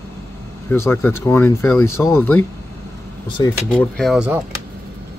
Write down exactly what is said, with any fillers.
Feels like that's gone in fairly solidly. We'll see if the board powers up.